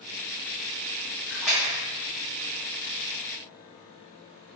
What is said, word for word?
(no speech)